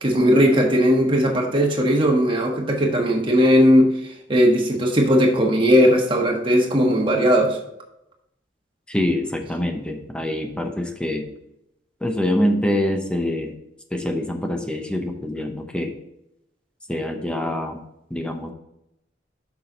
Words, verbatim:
que es muy rica. Tienen, pues aparte del chorizo, me he dado cuenta que también tienen eh, distintos tipos de comida y restaurantes como muy variados. Sí, exactamente. Hay partes que, pues obviamente se especializan, por así decirlo, pues ya en lo que sea ya, digamos,